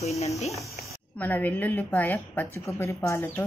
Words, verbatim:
పోయిందండి. మన వెల్లుల్లిపాయ పచ్చి కొబ్బరి పాలతో